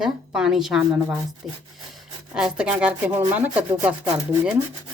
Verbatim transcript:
ਪਾਣੀ ਛਾਣਨ ਵਾਸਤੇ। ਇਸ ਤਰ੍ਹਾਂ ਕਰਕੇ ਹੁਣ ਮੈਂ ਨਾ ਕੱਦੂਕਸ ਕਰ ਦੂੰਗੀ ਇਹਨੂੰ।